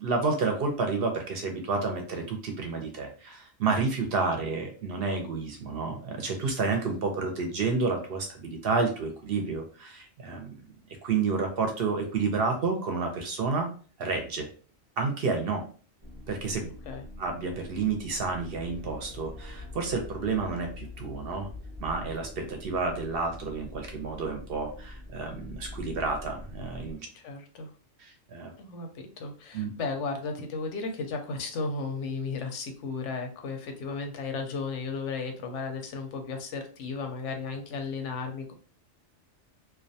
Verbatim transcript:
La volte la colpa arriva perché sei abituato a mettere tutti prima di te, ma rifiutare non è egoismo, no, ehm, cioè tu stai anche un po' proteggendo la tua stabilità, il tuo equilibrio, ehm, e quindi un rapporto equilibrato con una persona regge, anche ai no, perché se Okay. abbia per limiti sani che hai imposto, forse il problema non è più tuo, no, ma è l'aspettativa dell'altro che in qualche modo è un po', ehm, squilibrata, ehm, in c Certo, ehm ho capito. mh. Beh, guarda, ti devo dire che già questo mi mi rassicura, ecco, effettivamente hai ragione, io dovrei provare ad essere un po' più assertiva, magari anche allenarmi co